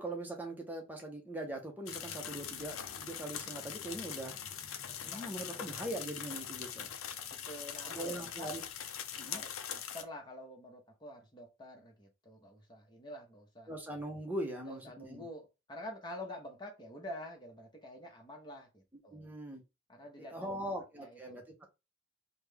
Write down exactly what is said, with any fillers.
Kalau misalkan kita pas lagi nggak jatuh pun misalkan satu dua tiga tiga kali setengah tadi kayaknya udah nah, menurut aku bahaya jadinya nanti gitu. Nah, boleh cari dokter lah kalau menurut aku harus dokter gitu, nggak usah inilah nggak usah nggak usah nunggu ya nggak usah nunggu karena kan kalau nggak bengkak ya udah gitu berarti kayaknya aman lah gitu hmm. Karena dilihat dari oh oke okay, okay. Berarti